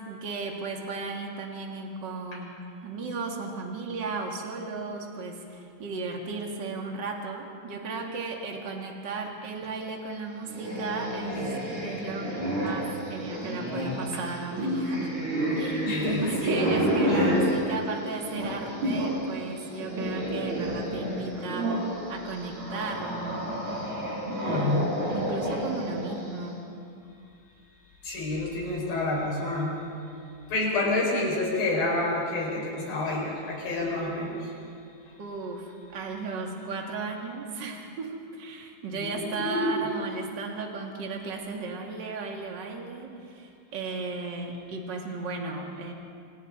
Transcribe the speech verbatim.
que pues puedan ir también en- con amigos o familia o solos, pues y divertirse un rato. Yo creo que el conectar el baile con la música es, es lo más genial que le puede pasar a humanidad. Sí, es que la música, aparte de ser arte, pues yo creo que de verdad te invita a conectar con, incluso con uno mismo. Sí, en esto tienes toda la razón. Pero ¿y cuándo decidiste que era que, que te gustaba bailar? ¿A qué edad más o menos? Uf, a los cuatro años yo ya estaba molestando con quiero clases de baile, baile, baile. Eh, y pues bueno, eh,